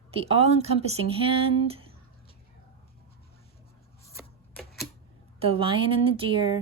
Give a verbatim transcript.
The all-encompassing hand, the lion and the deer,